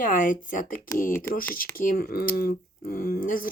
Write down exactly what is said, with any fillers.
Такий трошечки незручний